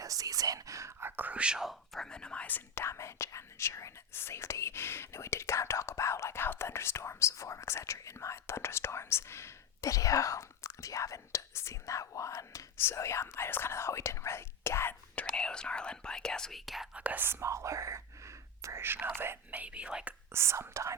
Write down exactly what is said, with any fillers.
season are crucial for minimizing damage and ensuring safety. And we did kind of talk about like how thunderstorms form, et cetera in my thunderstorms video, if you haven't seen that one. So yeah, I just kind of thought we didn't really get tornadoes in Ireland, but I guess we get like a smaller version of it, maybe like sometime